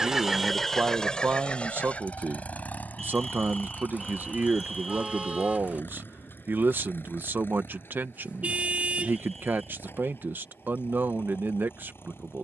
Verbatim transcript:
and had a quiet, a fine subtlety. Sometimes putting his ear to the rugged walls, he listened with so much attention that he could catch the faintest, unknown and inexplicable